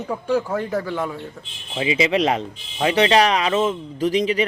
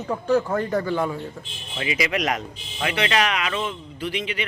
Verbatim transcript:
টকটকে খয়েরি টাইপের লাল হয়ে যেত। খয়েরি টাইপের লাল, হয়তো এটা আরো দুদিন যদি